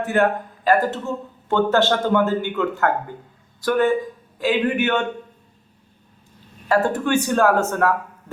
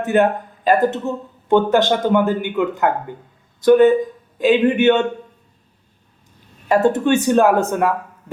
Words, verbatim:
শিক্ষার্থীরা এতটুকু প্রত্যাশা তোমাদের নিকট থাকবে। চলে এই ভিডিওর এতটুকুই ছিল আলোচনা।